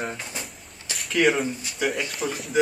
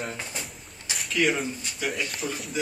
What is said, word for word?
keren te, de